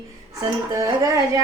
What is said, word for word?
Sant Gaja